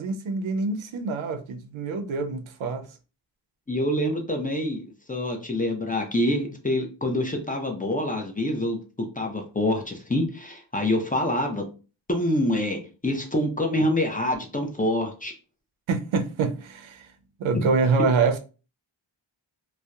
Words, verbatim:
sem ninguém nem me ensinar. Eu fiquei tipo, meu Deus, muito fácil. E eu lembro também, só te lembrar aqui, você- quando eu chutava bola, às vezes eu chutava forte assim, aí eu falava, tum, é, esse foi um Kamehameha de tão forte. O Kamehameha